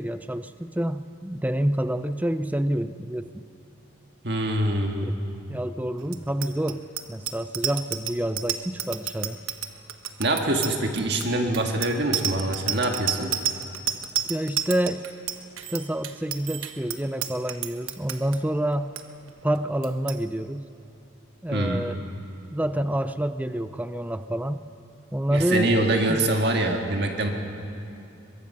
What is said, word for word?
Ya çalıştıkça, deneyim kazandıkça yükseliyor biliyorsun. Hmm. Ya zorluğu tabii zor. Mesela sıcaktır. Bu yazda kim çıkar dışarı? Ne yapıyorsunuz peki? İşinden bahsedebilir misin bana? Sen ne yapıyorsun? Ya işte, işte saat sekizde çıkıyoruz. Yemek falan yiyoruz. Ondan sonra park alanına gidiyoruz. Ee, Hmm. Zaten ağaçlar geliyor, kamyonlar falan. Ya seni Onları yolda görürsem var ya, gülmekten